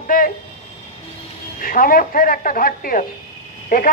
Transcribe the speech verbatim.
সামর্থ্যের একটা ঘাটতি আছে।